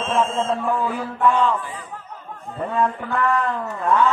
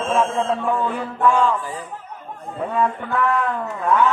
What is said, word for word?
Perhatikan dan mau yuntas dengan tenang.